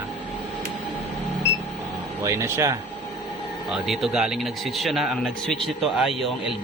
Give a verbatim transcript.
Uh, buhay na siya. Uh, dito galing yung nag-switch yun ha. Ang nag-switch nito ay yung L